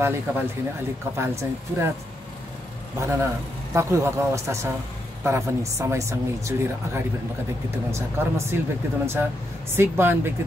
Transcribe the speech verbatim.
कपालै कपाल थिएन, अहिले कपाल चाहिँ पुरा भन न तक्लु भएको अवस्था छ, तर पनि समयसँगै जोडेर अगाडि बढ्नुभएका व्यक्तित्व हुनुहुन्छ, कर्मशील व्यक्तित्व हुनुहुन्छ, सिकवान व्यक्तित्व